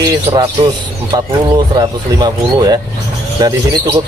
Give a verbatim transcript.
seratus empat puluh, seratus lima puluh ya. Nah di sini cukup